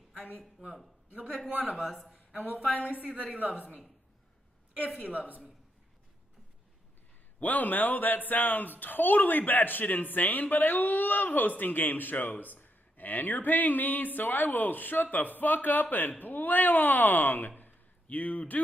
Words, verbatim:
I mean, well, he'll pick one of us, and we'll finally see that he loves me. If he loves me. Well, Mel, that sounds totally batshit insane, but I love hosting game shows. And you're paying me, so I will shut the fuck up and play along. You do